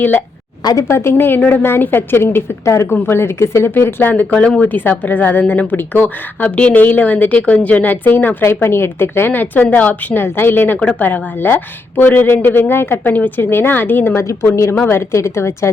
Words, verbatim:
இல்லை. அது பார்த்தீங்கன்னா என்னோட மேனுஃபேக்சரிங் டிஃபெக்டாக இருக்கும் போல இருக்குது. சில பேருக்குலாம் அந்த குழம்பு ஊற்றி சாப்பிட்ற சாதம் தானே பிடிக்கும். அப்படியே நெய்யில் வந்துட்டு கொஞ்சம் நட்ஸையும் நான் ஃப்ரை பண்ணி எடுத்துக்கிறேன். நட்ஸ் வந்து ஆப்ஷனல் தான், இல்லைன்னா கூட பரவாயில்ல. இப்போ ஒரு ரெண்டு வெங்காயம் கட் பண்ணி வச்சுருந்தேன்னா அதையும் இந்த மாதிரி பொன்னிறமாக வறுத்து எடுத்து வச்சாச்சு.